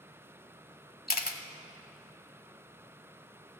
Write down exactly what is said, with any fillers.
(no speech)